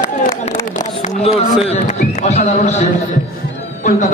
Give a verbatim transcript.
সুন্দর সেট, অসাধারণ সেট।